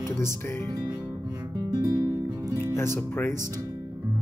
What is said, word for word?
to this day as a priest